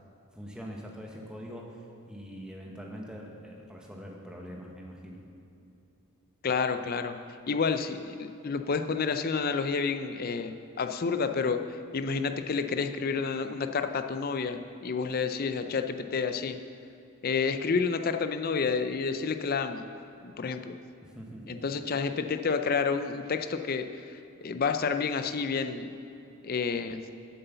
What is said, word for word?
funciones a todo ese código y eventualmente eh, resolver problemas, me imagino. Claro, claro. Igual, si lo puedes poner así una analogía bien eh, absurda, pero imagínate que le querés escribir una, una carta a tu novia y vos le decís a ChatGPT así, eh, escribirle una carta a mi novia y decirle que la amo, por ejemplo. Entonces ChatGPT te va a crear un, un texto que eh, va a estar bien así, bien... Eh,